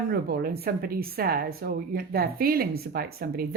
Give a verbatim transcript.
vulnerable and somebody says, or you know, their feelings about somebody,